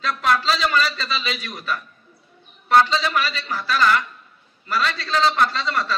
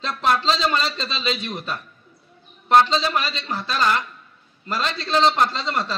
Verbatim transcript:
त्या पाटलाच्या मळ्यात त्याचा लय जीव होता. पाटलाच्या मळ्यात एक म्हातारा मराठी शिकलेला पाटलाचा म्हातारा